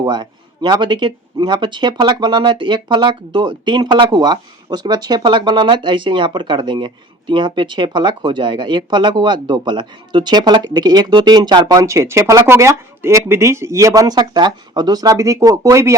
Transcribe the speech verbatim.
हुआ है। यहाँ पर देखिए यहाँ पर छः फलक बनाना है तो एक फलक दो तीन फलक हुआ, उसके बाद छः फलक बनाना है तो ऐसे यहाँ पर कर देंगे तो यहाँ पे छः फलक हो जाएगा। एक फलक हुआ दो फलक तो छः फलक देखिए एक दो तीन चार पाँच छः छः फलक हो गया। तो एक विधि ये बन सकता है और दूसरा विधि को कोई भी